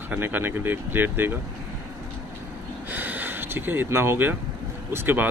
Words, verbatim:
खाने खाने के लिए एक प्लेट देगा। ठीक है, इतना हो गया। उसके बाद